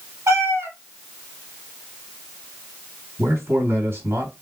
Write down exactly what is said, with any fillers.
Wherefore let us not